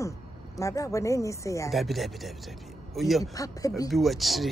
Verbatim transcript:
My brother, when he say, Debbie, Debbie, Debbie, Debbie. Oh, yeah, Papa, be what